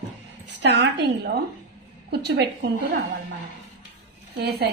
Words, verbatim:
స్టార్టింగ్లో కుచ్చు పెట్టుకుంటూ రావాలి మనం ఏ సైజ్